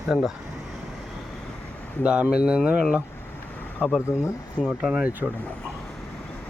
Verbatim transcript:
കണ്ടോ, ഡാമിൽ നിന്ന് വെള്ളം അപ്പുറത്തുനിന്ന് ഇങ്ങോട്ടാണ് അഴിച്ചു വിടുന്നത്.